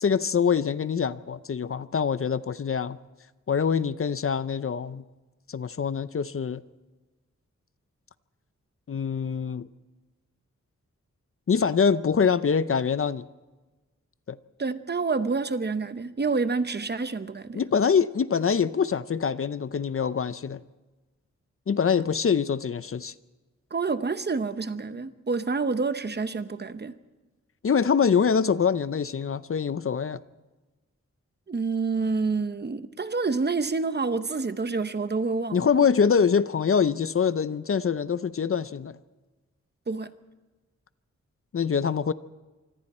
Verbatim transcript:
这个词我以前跟你讲过这句话，但我觉得不是这样。我认为你更像那种怎么说呢？就是，嗯，你反正不会让别人改变到你。对，对，但我也不会要求别人改变，因为我一般只筛选不改变。你本来也你本来也不想去改变那种跟你没有关系的人，你本来也不屑于做这件事情。跟我有关系的人我也不想改变，我反正我都只筛选不改变。因为他们永远都走不到你的内心啊，所以无所谓啊。嗯，但重点是内心的话，我自己都是有时候都会忘。你会不会觉得有些朋友以及所有的你认识的人都是阶段性的？不会。那你觉得他们会